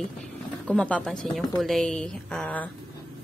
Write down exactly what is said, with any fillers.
kung mapapansin yung kulay uh,